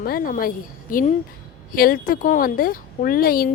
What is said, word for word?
நம்ம இன் ஹெல்த்துக்கும் வந்து உள்ள இன்